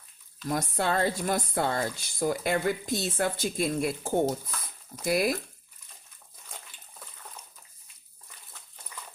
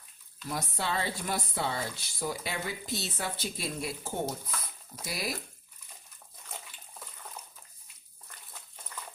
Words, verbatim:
Massage, massage. So every piece of chicken get coats. Okay?